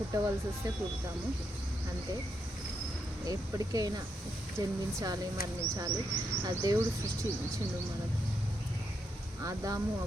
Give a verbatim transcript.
పుట్టవలసి వస్తే పుడతాము అంతే. ఎప్పటికైనా జన్మించాలి, మరణించాలి. ఆ దేవుడు సృష్టించిండు మనకు. ఆదాము